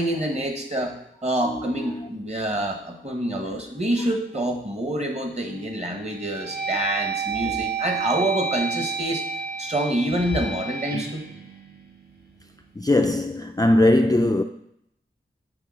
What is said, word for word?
In the next uh, uh, upcoming uh, upcoming hours, we should talk more about the Indian languages, dance, music, and how our culture stays strong even in the modern times too. Yes, I'm ready to